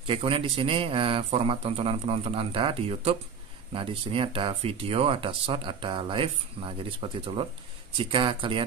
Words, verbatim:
Oke, kemudian di sini eh, format tontonan penonton Anda di YouTube. Nah, di sini ada video, ada short, ada live. Nah, jadi seperti itu loh. Jika kalian